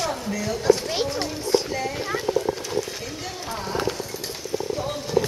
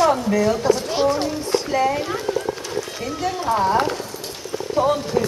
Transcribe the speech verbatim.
Een beeld dat het koningsplein in Den Haag te onthullen.